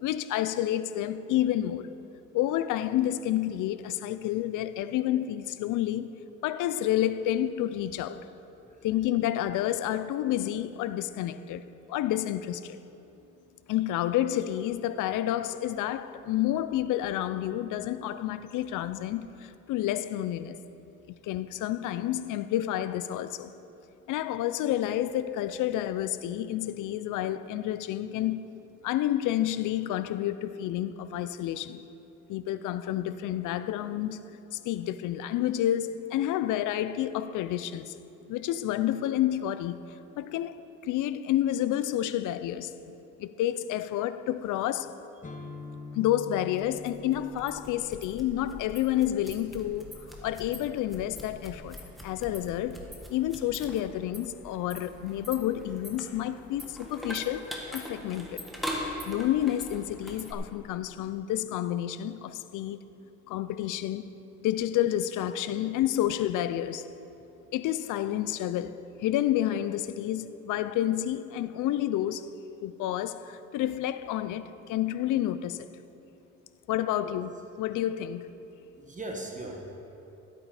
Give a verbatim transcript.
which isolates them even more. Over time, this can create a cycle where everyone feels lonely but is reluctant to reach out, thinking that others are too busy or disconnected or disinterested. In crowded cities, the paradox is that more people around you doesn't automatically translate to less loneliness. It can sometimes amplify this also. And I've also realized that cultural diversity in cities, while enriching, can unintentionally contribute to feeling of isolation. People come from different backgrounds, speak different languages, and have variety of traditions, which is wonderful in theory but can create invisible social barriers. It takes effort to cross those barriers, and in a fast paced city, not everyone is willing to or able to invest that effort. As a result, even social gatherings or neighborhood events might feel superficial or fragmented. Loneliness in cities often comes from this combination of speed, competition, digital distraction, and social barriers. It is silent struggle, hidden behind the city's vibrancy, and only those who pause to reflect on it can truly notice it. What about you? What do you think? Yes, yeah.